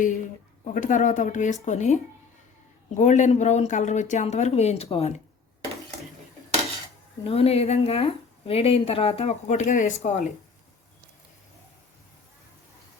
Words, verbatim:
ఒకటి తర్వాత ఒకటి వేసుకొని గోల్డెన్ బ్రౌన్ కలర్ వచ్చేంతవరకు వేయించుకోవాలి. నూనె ఈ విధంగా వేడైన తర్వాత ఒక్కొక్కటిగా వేసుకోవాలి.